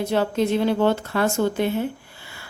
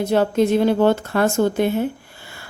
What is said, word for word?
जो आपके जीवन में बहुत खास होते हैं।